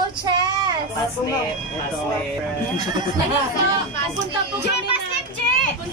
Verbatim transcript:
Chess! Paslip! Paslip! Pupunta po kami na...